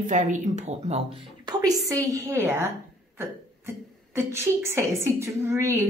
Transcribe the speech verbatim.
very important role. You probably see here that the, the cheeks here seem to really